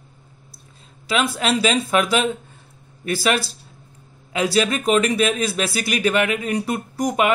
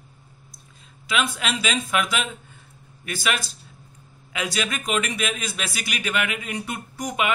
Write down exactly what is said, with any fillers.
terms, and then further research algebraic coding there is basically divided into two parts.